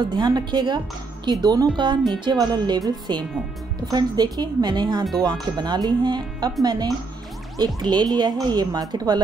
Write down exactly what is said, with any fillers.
ध्यान रखिएगा कि दोनों का नीचे वाला लेवल सेम हो। तो फ्रेंड्स देखिए मैंने यहाँ दो आंखें बना ली हैं। अब मैंने एक ले लिया है, ये मार्केट वाला